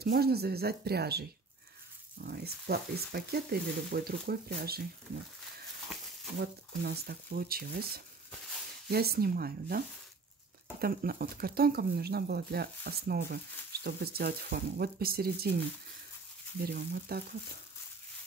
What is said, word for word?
можно завязать пряжей. Из, из пакета или любой другой пряжей. Вот. Вот у нас так получилось. Я снимаю, да? Там, вот картонка мне нужна была для основы, чтобы сделать форму. Вот посередине берем вот так вот.